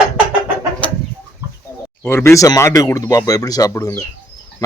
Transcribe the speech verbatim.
ஒரு பீஸை மாட்டுக்கு கொடுத்து பார்ப்போம் எப்படி சாப்பிடுங்க.